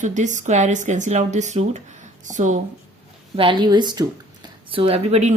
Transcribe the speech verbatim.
So this square is cancel out this root. So value is two. So everybody knows